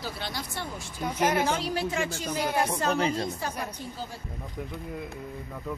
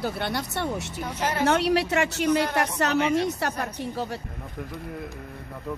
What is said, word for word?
dograna w całości. No i my tracimy tak samo miejsca parkingowe. Natężenie na